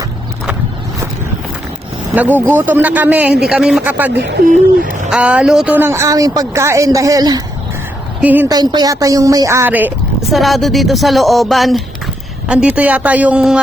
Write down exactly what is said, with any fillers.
Nagugutom na kami, hindi kami makapag uh, luto ng aming pagkain dahil hihintayin pa yata yung may-ari. Sarado dito sa looban. Andito yata yung uh,